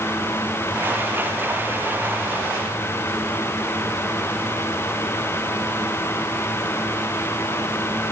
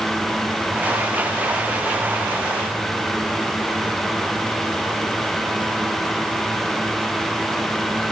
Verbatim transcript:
(no speech)